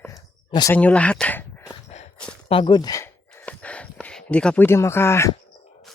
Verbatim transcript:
nasa inyo lahat. Pagod. Hindi ka pwede maka